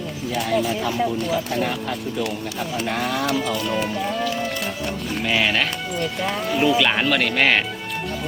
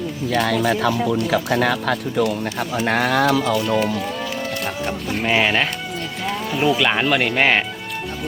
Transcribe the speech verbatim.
ยายมาทำบุญกับคณะพระธุดงค์นะครับเอาน้ำเอานมกับคุณแม่นะลูกหลานมาดิแม่